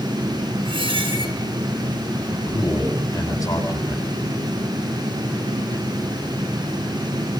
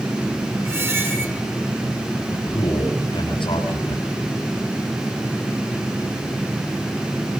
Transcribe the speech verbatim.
Cool, and that's all.